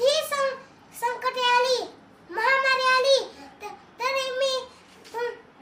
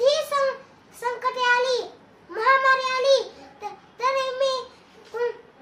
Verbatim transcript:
ही संकटे आली, महामारी आली, तरी मी